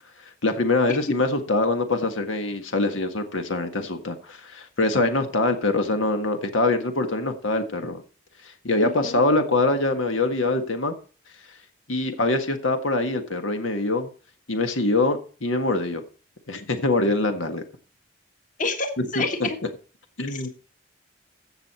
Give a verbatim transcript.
Las primeras veces sí me asustaba cuando pasa cerca y sale así de sorpresa, ¿verdad? Te asusta. Pero esa vez no estaba el perro, o sea, no, no, estaba abierto el portón y no estaba el perro. Y había pasado a la cuadra, ya me había olvidado del tema, y había sido, estaba por ahí el perro y me vio, y me siguió, y me mordió. Me mordió en la nalga. ¿En serio?